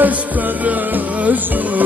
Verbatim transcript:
Perez